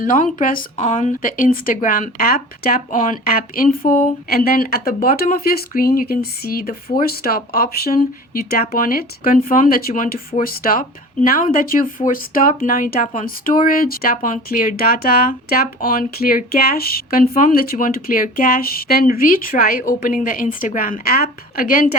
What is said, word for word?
long press on the Instagram app, tap on app info, and then at the bottom of your screen you can see the force stop option. You tap on it, confirm that you want to force stop. Now that you've force stopped, now you tap on storage, tap on clear data, tap on clear cache, confirm that you want to clear cache, then retry opening the Instagram app. Again, tap